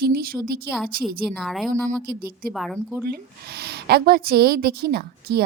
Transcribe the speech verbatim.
জিনিস ওদিকে আছে যে নারায়ণ আমাকে দেখতে বারণ করলেন? একবার চেয়েই দেখি না কি